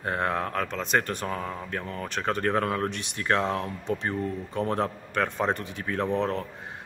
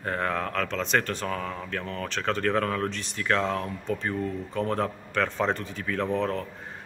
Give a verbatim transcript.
Eh, al palazzetto, insomma, abbiamo cercato di avere una logistica un po' più comoda per fare tutti i tipi di lavoro